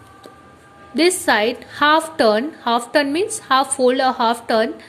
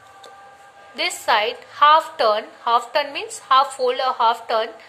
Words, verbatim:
This side half turn, half turn means half fold or half turn.